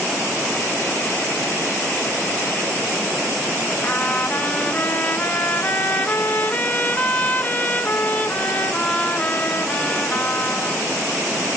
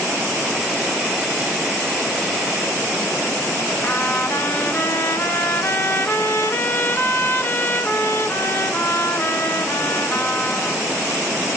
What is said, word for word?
(no speech)